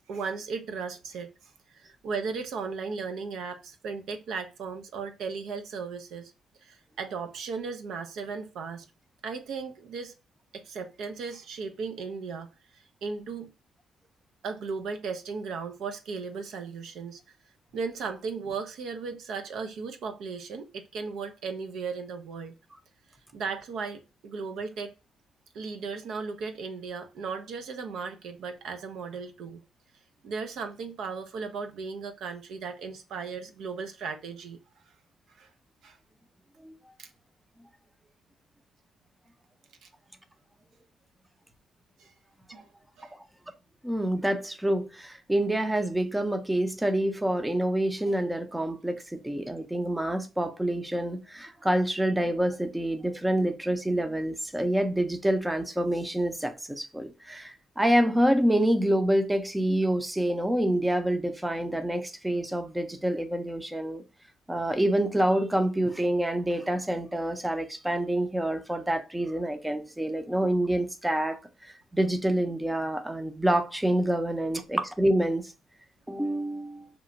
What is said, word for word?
once it trusts it. Whether it's online learning apps, fintech platforms, or telehealth services, adoption is massive and fast. I think this acceptance is shaping India into a global testing ground for scalable solutions. When something works here with such a huge population, it can work anywhere in the world. That's why global tech leaders now look at India not just as a market but as a model too. There's something powerful about being a country that inspires global strategy. Hmm, that's true. India has become a case study for innovation under complexity. I think mass population, cultural diversity, different literacy levels, uh, yet digital transformation is successful. I have heard many global tech C E Os say, no, India will define the next phase of digital evolution. Uh, even cloud computing and data centers are expanding here for that reason. I can say, like, no, Indian stack, digital India, and blockchain governance experiments